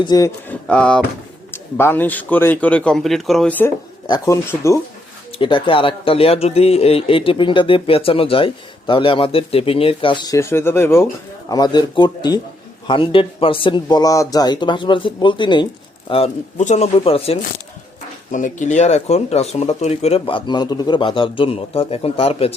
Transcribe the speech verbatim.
যে বার্নিশ করে এই করে কমপ্লিট করা হয়েছে। এখন শুধু এটাকে আর একটা লেয়ার যদি এই এই টেপিংটা দিয়ে পেঁচানো যায় তাহলে আমাদের টেপিংয়ের কাজ শেষ হয়ে যাবে এবং আমাদের কোটটি হান্ড্রেড পারসেন্ট বলা যায়, তবে হান্ড্রেড পারসেন্ট বলতে নেই, পঁচানব্বই পারসেন্ট মানে ক্লিয়ার এখন ট্রান্সফর্মারটা তৈরি করে মানে তৈরি করে বাঁধার জন্য, অর্থাৎ এখন তার পেঁচা